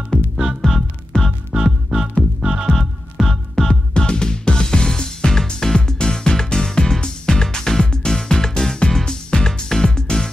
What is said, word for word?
(no speech)